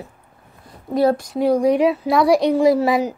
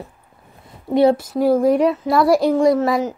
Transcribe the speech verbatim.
The obscure leader. Now the Englishmen